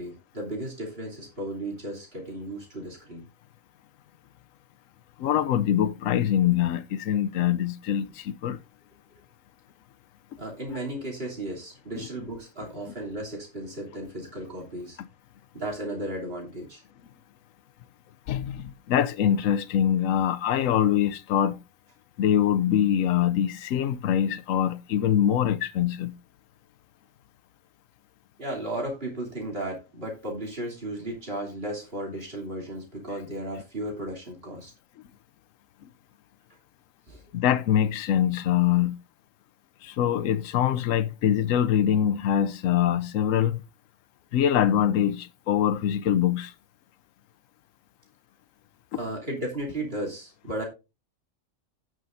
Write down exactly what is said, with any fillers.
The biggest difference is probably just getting used to the screen. What about the book pricing? Uh, isn't uh, digital cheaper? Uh, in many cases, yes, digital books are often less expensive than physical copies. That's another advantage. That's interesting. Uh, I always thought they would be uh, the same price or even more expensive. Yeah, a lot of people think that, but publishers usually charge less for digital versions because there are fewer production costs. That makes sense. Uh, so it sounds like digital reading has uh, several real advantage over physical books. Uh, it definitely does, but